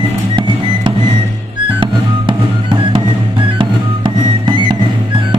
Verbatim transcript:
(no speech)